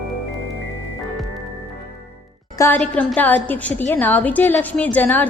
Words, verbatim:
ಕಾರ್ಯಕ್ರಮದ ಅಧ್ಯಕ್ಷತೆಯನ್ನು ವಿಜಯಲಕ್ಷ್ಮಿ ಜನಾರ್ದನ್